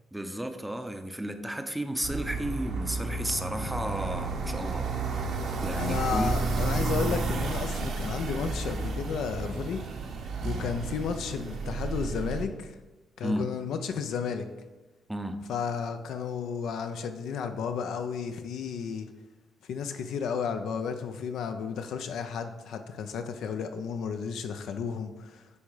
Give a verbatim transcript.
بالظبط اه، يعني في الاتحاد في مصلحي مصلحي الصراحة ما شاء الله، يعني انا كل. انا عايز اقول لك ان انا اصلا كان عندي ماتش قبل كده فولي، وكان في ماتش الاتحاد والزمالك. كان كان مم. الماتش في الزمالك، مم. فكانوا مشددين على البوابة قوي. في في ناس كتير قوي على البوابات، وفي ما بيدخلوش اي حد، حتى كان ساعتها في اولياء امور ما رضيوش يدخلوهم.